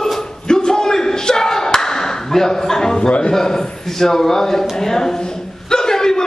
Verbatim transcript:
You told me to shut up! Yeah, right. So right. Yeah.